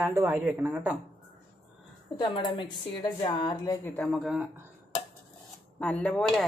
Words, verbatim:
രണ്ട് വാരി വെക്കണം കേട്ടോ. എന്നിട്ട് നമ്മുടെ മിക്സിയുടെ ജാറിലേക്ക് ഇട്ട് നമുക്ക് നല്ലപോലെ